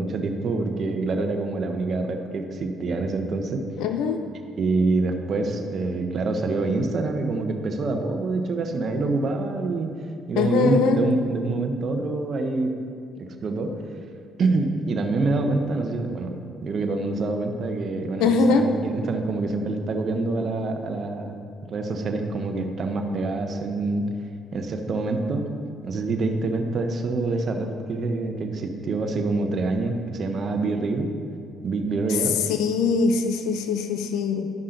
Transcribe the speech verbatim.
mucho tiempo porque, claro, era como la única red que existía en ese entonces. Ujú. Y después, eh, claro, salió Instagram y como que empezó de a poco, de hecho casi nadie lo ocupaba y, y como Ujú, que un- de, un, ujú. de un momento a otro ahí explotó. Y también me he dado cuenta, no sé si, bueno, yo creo que todo el mundo se ha dado cuenta de que, bueno, Instagram, Ujú. Instagram como que siempre le está copiando a, la- a las redes sociales como que están más pegadas en, en cierto momento. No sé si te diste cuenta de eso, de esa red que, que existió hace como tres años, que se llamaba Be Real, Be, Be Real. Sí, sí, sí, sí, sí, sí.